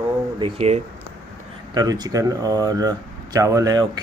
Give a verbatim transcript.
तो देखिए तरू चिकन और चावल है और